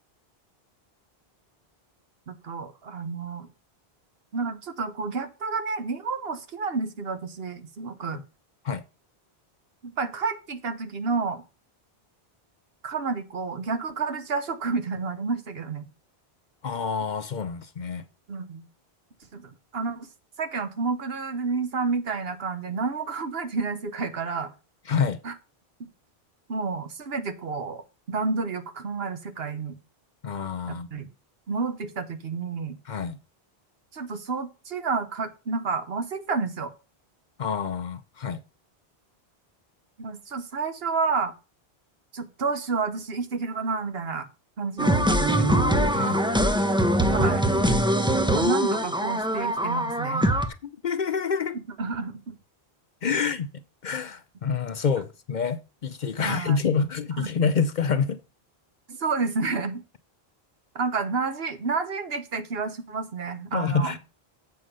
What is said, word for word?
だと、あの、なんかちょっとこうギャップがね、日本も好きなんですけど、私、すごく。やはい。っぱり帰ってきた時の、かなりこう、逆カルチャーショックみたいなのありましたけどね。ああ、そうなんですね。うん。ちょっと、あの、さっきのトム・クルーズさんみたいな感じで何も考えていない世界から、はい。もうすべてこう、段取りよく考える世界に、やっあぱり戻ってきた時に、あ、はい。ちょっとそっちがか、なんか忘れてたんですよ。ああ、はい。だからちょっと最初は、ちょっとどうしよう、私生きていけるかな、みたいな感じだったんですけど、はい。なんとかこうして生きてますね。うん、そうですね。生きていかないと はいけないですからね。い。そうですね。なんか、なじ、馴染んできた気はしますね。あの、